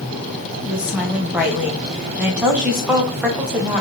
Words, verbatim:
He was smiling brightly, and until she spoke, Freckles had not